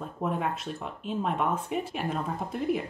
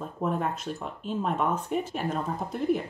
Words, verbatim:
like what I've actually got in my basket, and then I'll wrap up the video.